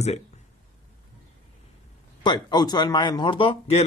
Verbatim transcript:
أو سؤال معايا النهاردة جاي